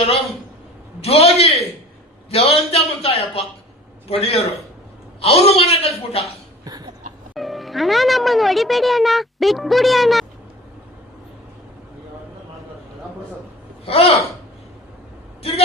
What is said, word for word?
ಜೋಗಿ ಜವಂತ ಮುತ್ತಾಯಪ್ಪ ಬಡಿಯರು ಅವನು ಮನೆ ಕಳ್ಸ್ಬಿಟ್ಟ. ಅಣ್ಣ ನಮ್ಮನ್ನು ಹೊಡಿಬೇಡಿ ಅಣ್ಣ, ಬಿಟ್ಬಿಡಿ ಅಣ್ಣ. ಹಾ